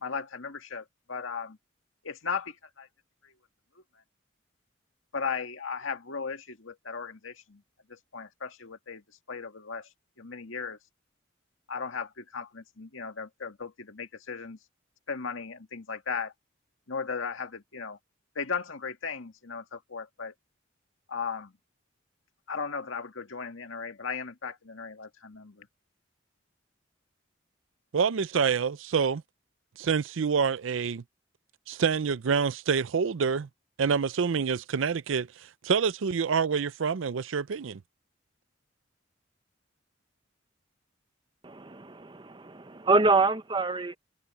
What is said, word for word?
my lifetime membership. But um, it's not because I disagree with the movement, but I, I have real issues with that organization at this point, especially what they've displayed over the last you know, many years. I don't have good confidence in, you know, their, their ability to make decisions, spend money, and things like that. Nor that I have the, you know, they've done some great things, you know, and so forth. But um, I don't know that I would go join in the N R A, but I am in fact an N R A lifetime member. Well, Mister Aiel, so since you are a stand your ground state holder, and I'm assuming it's Connecticut, tell us who you are, where you're from, and what's your opinion. Oh no, I'm sorry.